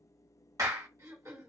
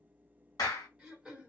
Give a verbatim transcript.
(no speech)